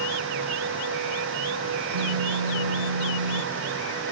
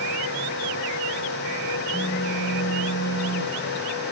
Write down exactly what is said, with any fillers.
(no speech)